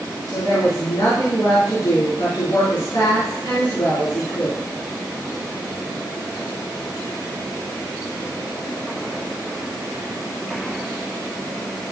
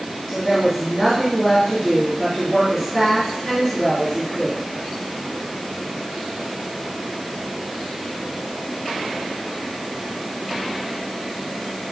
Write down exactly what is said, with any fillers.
So there was nothing left to do but to work as fast and as well as he could.